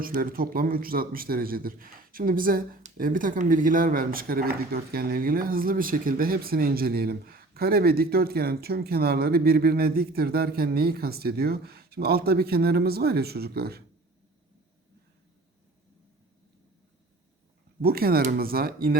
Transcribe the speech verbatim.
ölçüleri toplamı üç yüz altmış derecedir. Şimdi bize bir takım bilgiler vermiş kare ve dikdörtgenle ilgili. Hızlı bir şekilde hepsini inceleyelim. Kare ve dikdörtgenin tüm kenarları birbirine diktir derken neyi kastediyor? Şimdi altta bir kenarımız var ya çocuklar. Bu kenarımıza inen